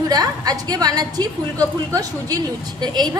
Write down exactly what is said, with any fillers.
বন্ধুরা আজকে বানাচ্ছি ফুলকো ফুলকো সুজির লুচি। তো এইভাবে